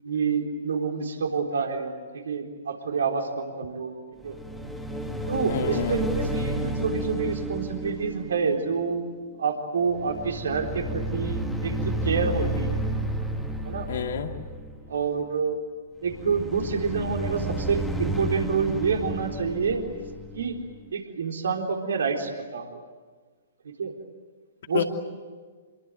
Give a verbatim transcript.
ये लोगों को डिस्टर्ब होता है, ठीक है, आप थोड़ी आवाज़ कम कर लो। तो छोटी-छोटी रिस्पॉन्सिबिलिटीज़ है जो आपको आपके शहर के प्रति एक केयर होती है, है ना? हम्म। और एक गुड सिटीजन होने का सबसे इम्पोर्टेंट रोल ये होना चाहिए कि एक इंसान को अपने राइट्स पता हो, ठीक है? वो